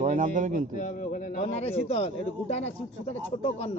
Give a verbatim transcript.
ওই নাম দেবে কিন্তু ওনারে শীতল একটু গুটা না সুতাটা ছোট কর না